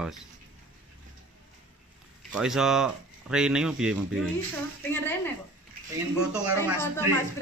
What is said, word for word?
Kok iso rene piye piye? Iso, pengen rene kok. Pengen foto karo Mas Bre.